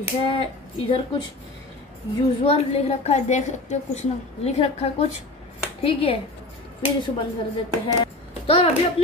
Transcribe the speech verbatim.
है। इधर कुछ यूजुअल लिख रखा है, देख सकते हो कुछ ना लिख रखा है कुछ, ठीक है। फिर इसे बंद कर देते हैं। तो अभी अपने